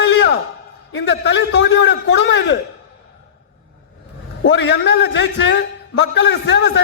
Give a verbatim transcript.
இல்லையா? இந்த தலித் தொகுதியோட கொடுமை இது. ஒரு எம்எல்ஏ ஜெயிச்சு மக்களுக்கு சேவை